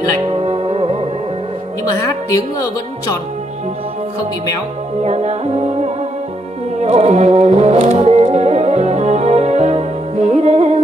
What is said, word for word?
lệch, nhưng mà hát tiếng vẫn tròn, không bị méo.